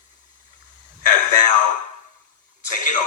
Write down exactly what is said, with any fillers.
have now taken over.